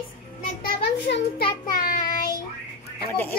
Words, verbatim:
Nagtabang siyang tatay.